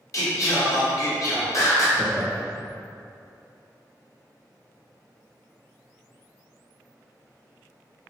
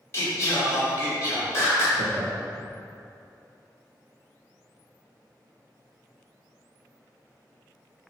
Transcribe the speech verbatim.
Good job, good job.